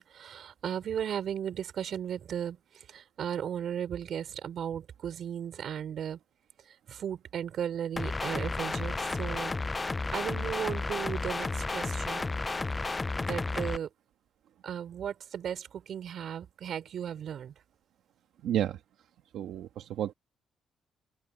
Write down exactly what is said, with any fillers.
Uh, we were having a discussion with uh, our honorable guest about cuisines and uh, food and culinary uh, adventures. So I will move on to the next question. That uh, uh, What's the best cooking hack hack you have learned? Yeah. So first of all,